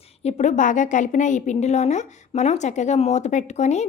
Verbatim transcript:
ఇప్పుడు బాగా కలిపిన ఈ పిండిలోన మనం చక్కగా మూత పెట్టుకొని